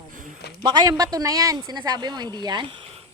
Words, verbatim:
Baka yung bato na yan, sinasabi mo hindi yan?